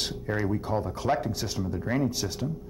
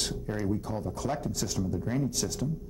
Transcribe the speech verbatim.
area we call the collecting system or the drainage system.